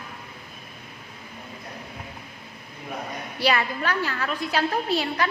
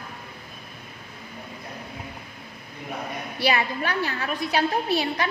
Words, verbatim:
Ya, jumlahnya harus dicantumin kan.